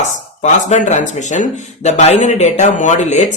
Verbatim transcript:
pass band transmission, the binary data modulates